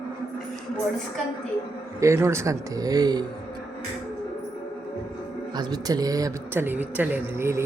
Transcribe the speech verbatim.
ಏನು ಹೊಡ್ಸ್ಕಂತೆ? ಅದು ಬಿಚ್ಚಲಿ ಬಿಚ್ಚಲಿ ಬಿಚ್ಚಲಿ ಅದು ಲೀಲಿ